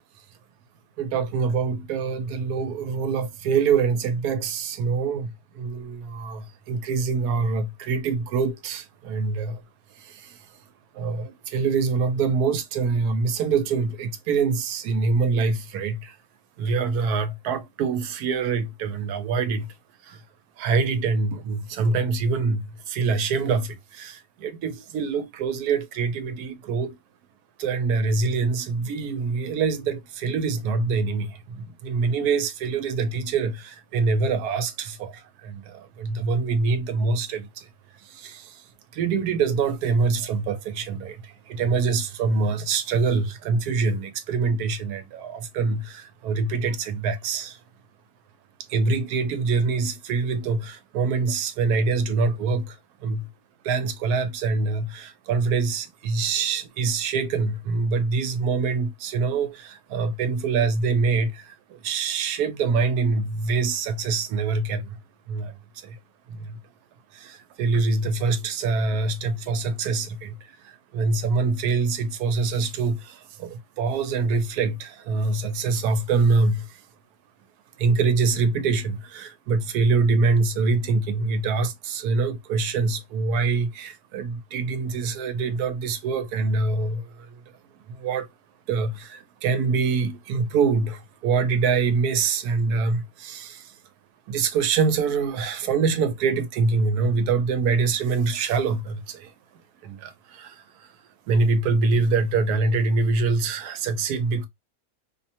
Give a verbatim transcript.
We're talking about uh, the low role of failure and setbacks, you know, in uh, increasing our uh, creative growth. And uh, uh, failure is one of the most uh, misunderstood experience in human life, right? We are uh, taught to fear it and avoid it, hide it, and sometimes even feel ashamed of it. Yet, if we look closely at creativity, growth, and uh, resilience, we realize that failure is not the enemy. In many ways, failure is the teacher we never asked for, and uh, but the one we need the most, I would say. Creativity does not emerge from perfection, right? It emerges from uh, struggle, confusion, experimentation, and uh, often uh, repeated setbacks. Every creative journey is filled with uh, moments when ideas do not work, um, plans collapse, and uh, confidence is, is shaken. Mm, But these moments, you know, uh, painful as they may, shape the mind in ways success never can, I would say. And failure is the first uh, step for success, right? When someone fails, it forces us to uh, pause and reflect. Uh, success often um encourages repetition, but failure demands rethinking. It asks, you know, questions: why uh, didn't this uh, did not this work, and, uh, and what uh, can be improved, what did I miss, and um, these questions are uh, foundation of creative thinking. You know, without them, ideas remain shallow, I would say. And uh, many people believe that uh, talented individuals succeed